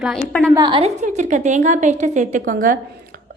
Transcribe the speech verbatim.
இப்போ நம்ம அரைச்சி வச்சுருக்க தேங்காய் பேஸ்ட்டை சேர்த்துக்கோங்க.